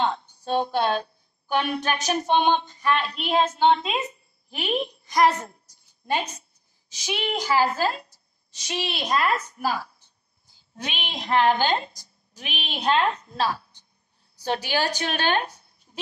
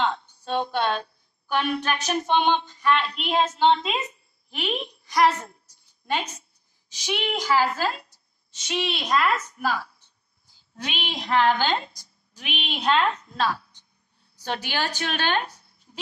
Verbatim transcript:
not. So uh, contraction form of ha he has not is he hasn't. Next, she hasn't, she has not. We haven't, we have not. So dear children,